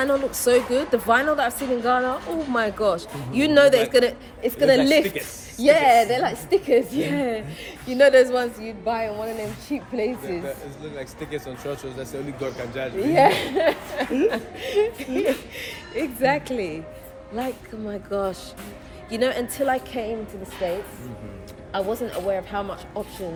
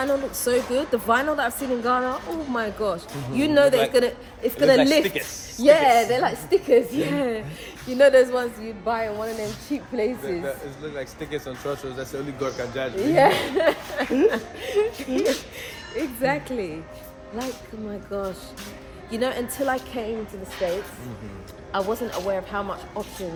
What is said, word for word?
Vinyl looks so good. The vinyl that I've seen in Ghana, oh my gosh. Mm-hmm. You know that like, it's gonna it's gonna like lift. Stickers. Yeah, stickers. They're like stickers, yeah. You know those ones you buy in one of them cheap places. That, that, it looks like stickers on trousers, that's only God can judge. Yeah. Exactly. Like, oh my gosh. You know, until I came to the States, mm-hmm. I wasn't aware of how much options